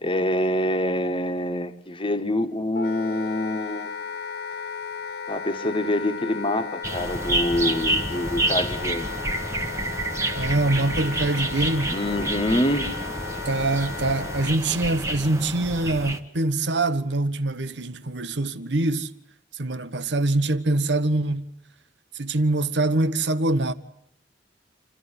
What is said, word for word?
é, que vê ali o, o... Tava pensando em ver ali aquele mapa, cara, do, do, do card game. Ah, o mapa do card game? Uhum. Tá, tá. A gente tinha, a gente tinha pensado, da última vez que a gente conversou sobre isso, semana passada, a gente tinha pensado num... Você tinha me mostrado um hexagonal.